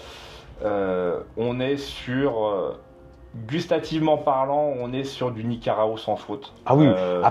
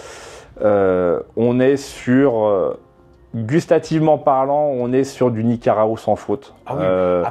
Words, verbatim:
Euh, on est sur... Euh, gustativement parlant, on est sur du Nicaragua sans faute. Ah oui. Euh,